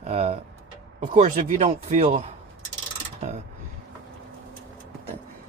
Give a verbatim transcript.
Uh, of course, if you don't feel uh,